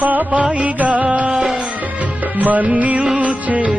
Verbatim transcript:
పాపాయిగా మన్నించే